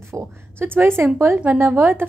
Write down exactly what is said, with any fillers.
four. So it's very simple. Whenever the